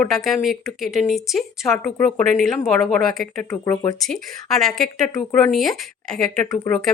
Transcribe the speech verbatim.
ওটাকে আমি একটু কেটে নিচ্ছি, ছ টুকরো করে নিলাম, বড় বড় এক একটা টুকরো করছি। আর এক একটা টুকরো নিয়ে এক একটা টুকরোকে